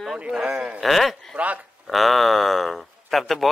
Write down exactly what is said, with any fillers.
हाँ? हाँ तब तो बहुत